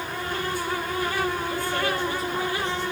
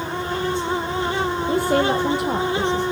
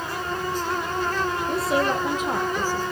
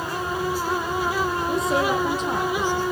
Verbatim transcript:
This sailor from top.